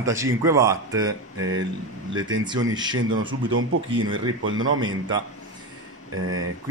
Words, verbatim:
cinque watt, eh, le tensioni scendono subito un pochino, il ripple non aumenta, eh,